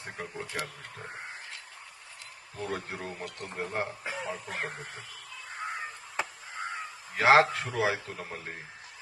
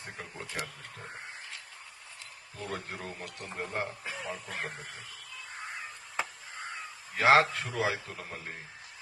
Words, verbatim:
ಕಳ್ಕೊಳ್ಳೋಕೆ ಯಾರು ಬಿಡ್ತಾರೆ. ಪೂರ್ವಜರು ಮತ್ತೊಂದೆಲ್ಲ ಮಾಡ್ಕೊಂಡು ಬಂದಿರ್ತಾರೆ. ಯಾಕೆ ಶುರು ಆಯ್ತು ನಮ್ಮಲ್ಲಿ?